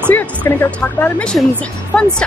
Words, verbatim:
So we're just gonna go talk about emissions, fun stuff.